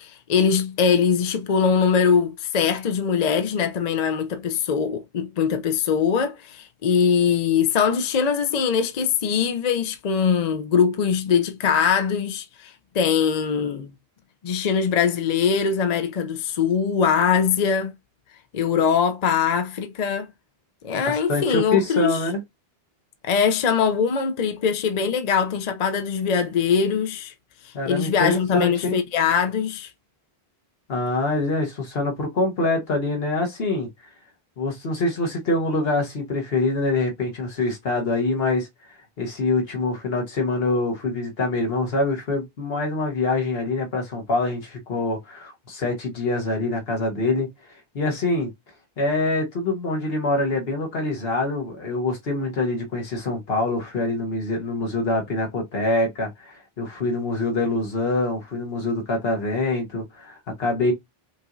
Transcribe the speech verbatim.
Eles, é, eles estipulam um número certo de mulheres, né? Também não é muita pessoa, muita pessoa. E são destinos, assim, inesquecíveis, com grupos dedicados. Tem destinos brasileiros, América do Sul, Ásia, Europa, África. É, Bastante enfim, opção, outros. né? É, chama Woman Trip, eu achei bem legal. Tem Chapada dos Veadeiros. Eles Caramba, viajam também nos interessante, hein? feriados. Ah, é, isso funciona por completo ali, né? Assim, você, não sei se você tem algum lugar assim preferido, né? De repente no seu estado aí, mas esse último final de semana eu fui visitar meu irmão, sabe? Foi mais uma viagem ali, né, para São Paulo. A gente ficou uns sete dias ali na casa dele. E assim, é, tudo onde ele mora ali é bem localizado. Eu gostei muito ali de conhecer São Paulo. Eu fui ali no museu, no Museu da Pinacoteca, eu fui no Museu da Ilusão, fui no Museu do Catavento. Acabei